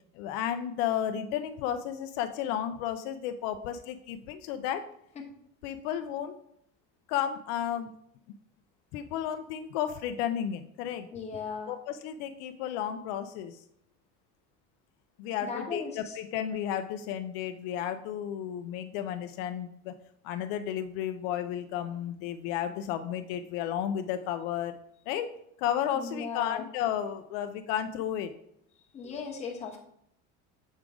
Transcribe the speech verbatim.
And the returning process is such a long process they purposely keeping so that people won't come um, people won't think of returning it, correct? Yeah, Purposely they keep a long process. We have to that take the is. pic and we have to send it, we have to make them understand. Another delivery boy will come, they we have to submit it we along with the cover, right? Cover also we Yeah. can't uh, uh, we can't throw it. Yes, yes, of